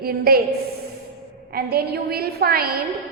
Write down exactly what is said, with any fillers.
index, and then you will find